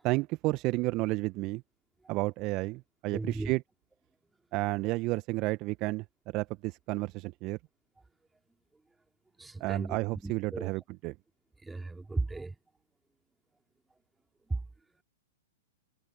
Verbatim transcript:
Thank you for sharing your knowledge with me about A I. I I Thank you. appreciate. And yeah, you are saying right. We can wrap up this conversation here. So And thank I hope see you later. you. Have a good day. Yeah, have a good day.